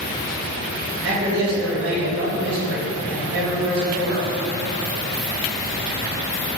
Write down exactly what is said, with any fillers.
After this, there remained no mystery everywhere in the world.